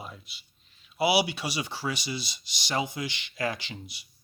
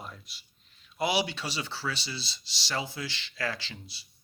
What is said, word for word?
lives, all because of Chris's selfish actions.